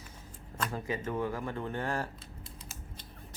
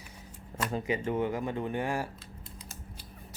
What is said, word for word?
ลองสังเกตดูก็มาดูเนื้อ